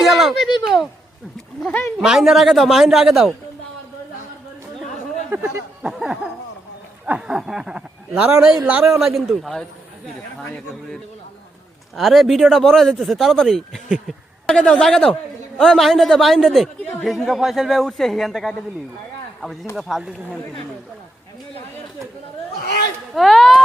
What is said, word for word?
মাহিনের আগে দাও, মাহিনের আগে দাও। লারাও নেই, লারাও না কিন্তু। আরে ভিডিওটা বড় হয়ে যাচ্ছে, তাড়াতাড়ি জায়গা দাও, জায়গা দাও। ওই মাহিনে দে, মাহিনে দে। জেসিমকা ফয়সাল ভাই উঠছে, হেনতে কাটে দিলি। আবার জেসিমকা ফাল দিতে হেনতে দিলি।